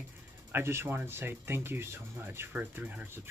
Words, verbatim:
I just wanted to say thank you so much for three hundred subscribers.